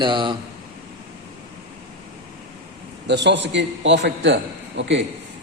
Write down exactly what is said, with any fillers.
uh, the Soseki perfect term. Okay.